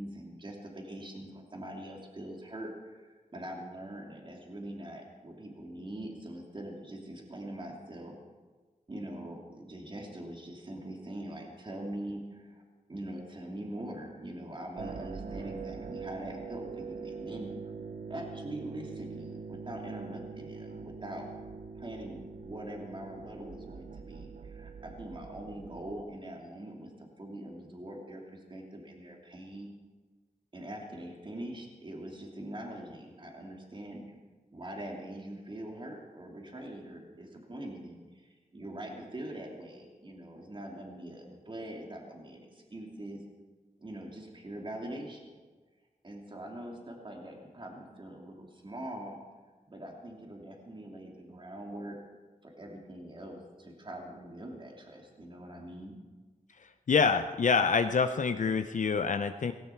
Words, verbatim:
and justifications when somebody else feels hurt, but I've learned that that's really not what people need. So instead of just explaining myself, you know, the gesture was just simply saying, like, tell me, you know, tell me more. You know, I want to understand exactly how that felt for you. And then actually listening without interrupting him, without planning whatever my rebuttal was going to be. I think my only goal in that moment was to fully absorb their perspective and their pain. And after they finished, it was just acknowledging, I understand why that made you feel hurt or betrayed or disappointed. And you're right to feel that way. You know, it's not going to be a but, it's not going to be an excuses, you know, just pure validation. And so I know stuff like that can probably feel a little small, but I think it'll definitely lay the groundwork for everything else to try to rebuild that trust. You know what I mean? Yeah, yeah, I definitely agree with you. And I think